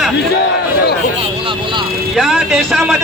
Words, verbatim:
या देशामध्ये